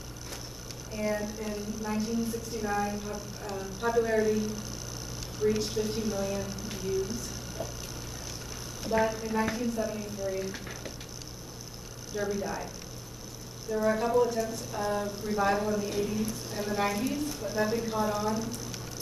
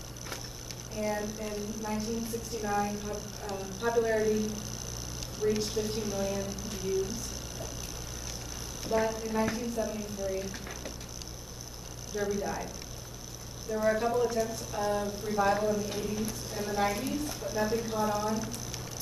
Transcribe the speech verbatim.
And in nineteen sixty-nine, pop, um, popularity reached fifteen million views. But in nineteen seventy-three, Derby died. There were a couple attempts of revival in the eighties and the nineties, but nothing caught on.